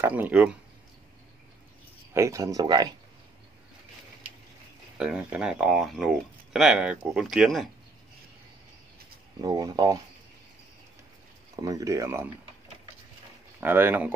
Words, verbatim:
cắt mình ươm. Đấy, thân dập gãy. Đấy, cái này to, nù. Cái này là của con kiến này. Nù nó to. Còn mình cứ để ẩm ẩm. À đây nó cũng